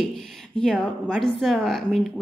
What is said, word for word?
Here, what is the, I mean,